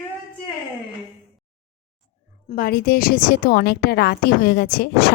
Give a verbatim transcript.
বাড়িতে এসেছে তো অনেকটা রাতই হয়ে গেছে।